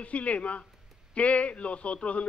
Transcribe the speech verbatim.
Filema que los otros